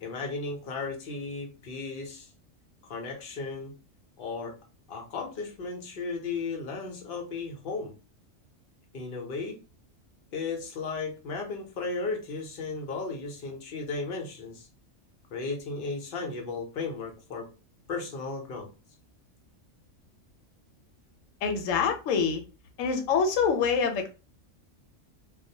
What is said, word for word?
imagining clarity, peace, connection, or accomplishment through the lens of a home. In a way, it's like mapping priorities and values in three dimensions, creating a tangible framework for personal growth. Exactly. And it's also a way of